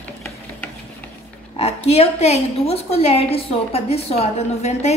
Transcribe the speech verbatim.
Aqui eu tenho duas colheres de sopa de soda noventa e